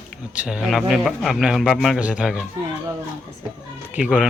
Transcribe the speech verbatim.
আচ্ছা, এখন আপনি আপনি এখন বাপ মার কাছে থাকেন? হ্যাঁ, বাবা মার কাছে থাকেন। কি করেন